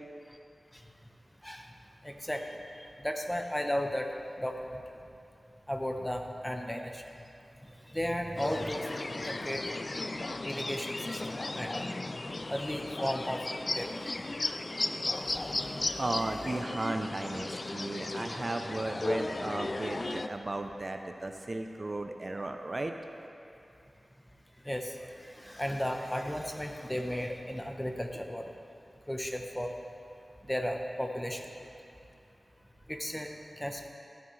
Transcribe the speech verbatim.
Exactly. That's why I love that documentary about the Ant dynasty. They had all those intricate irrigation system and early form of paper. Uh, the Han Dynasty. I have uh, read a bit about that, the Silk Road era, right? Yes, and the advancement they made in agriculture were crucial for their uh, population. It's a cas-